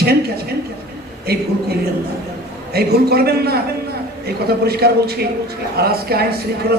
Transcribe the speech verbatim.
এই ভুল করবেন না, এই ভুল করবেন না, এই কথা পরিষ্কার বলছি। আর আজকে আইন শৃঙ্খলা